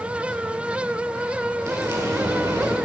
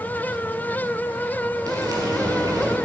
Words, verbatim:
(no speech)